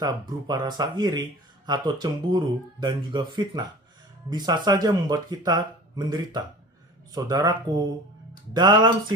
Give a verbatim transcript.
kita berupa rasa iri atau cemburu dan juga fitnah bisa saja membuat kita menderita. Saudaraku, dalam